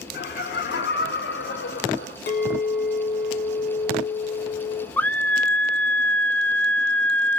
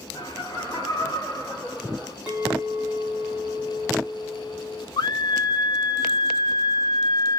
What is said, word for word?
(no speech)